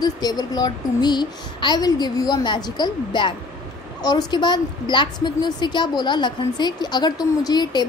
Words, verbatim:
This table cloth to me I will give you a magical bag. और उसके बाद black Smith ने उससे क्या बोला, लखन से, कि अगर तुम मुझे ये टेबल